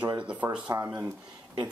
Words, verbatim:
enjoyed it the first time, and it's